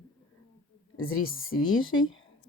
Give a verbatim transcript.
Зріз свіжий.